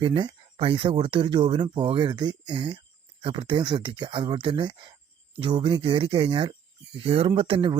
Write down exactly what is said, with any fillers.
പിന്നെ പൈസ കൊടുത്തൊരു ജോബിനും പോകരുത്, അത് പ്രത്യേകം ശ്രദ്ധിക്കുക. അതുപോലെ തന്നെ ജോബിന് കയറി കഴിഞ്ഞാൽ കയറുമ്പോൾ തന്നെ